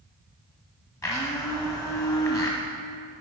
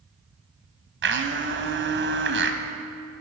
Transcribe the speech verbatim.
(no speech)